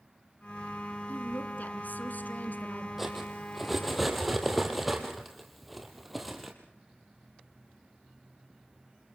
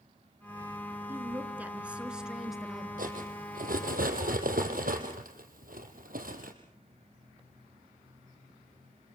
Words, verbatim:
You looked at me so strange that I...